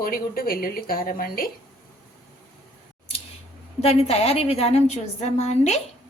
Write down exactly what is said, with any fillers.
కోడిగుడ్డు వెల్లుల్లి కారం అండి. దాని తయారీ విధానం చూద్దామా అండి.